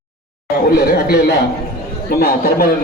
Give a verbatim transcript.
ಒಳ್ಳೆಯರೆ ಆಗಲೇ ಎಲ್ಲ ನಮ್ಮ ಪರಮ